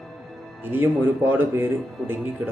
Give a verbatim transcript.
ഇനിയും ഒരുപാട് പേര് കുടുങ്ങിക്കിടക്കും.